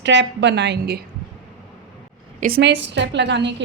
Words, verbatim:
Strap बनाएंगे। इसमें strap लगाने के